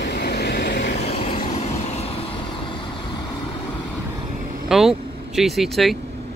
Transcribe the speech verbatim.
Oh, G C two.